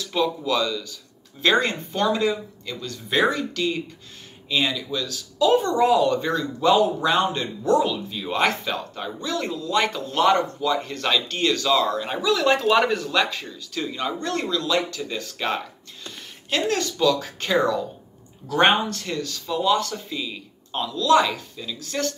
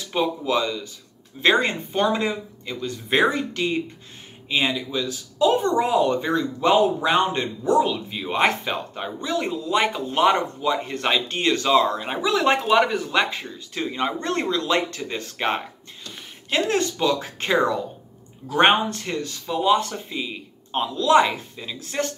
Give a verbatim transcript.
book was very informative, it was very deep, and it was overall a very well-rounded worldview, I felt. I really like a lot of what his ideas are, and I really like a lot of his lectures, too. You know, I really relate to this guy. In this book, Carroll grounds his philosophy on life and existence